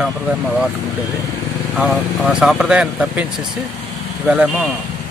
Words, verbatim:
సాంప్రదాయం మా వాళ్ళకు ఉండేది. ఆ సాంప్రదాయాన్ని తప్పించేసి ఇవాళేమో